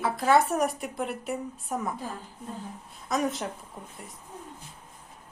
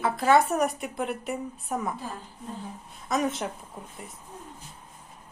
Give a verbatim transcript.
А красилась ти перед тим сама? Так. Да, да. А ну ще покрутись.